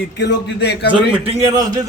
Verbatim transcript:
इतके लोक तिथे एका मिटिंग घेणार असले